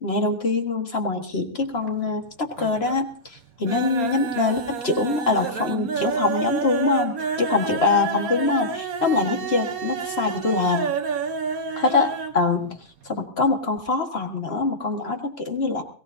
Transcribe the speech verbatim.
Ngày đầu tiên xong rồi thì cái con, ơ, stalker đó thì nó nhắm lên lớp trưởng à, lộn, phòng trưởng phòng giống tui, đúng hông? Trưởng phòng trưởng à, phòng tui, đúng hông? Nó hông làm gì hết trơn, nó sai thì tui làm hết á. Ừ, xong rồi có một con phó phòng nữa, một con nhỏ đó, kiểu như là